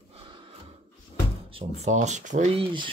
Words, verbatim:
Some fast freeze.